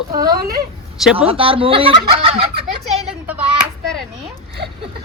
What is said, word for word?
చెప్పు.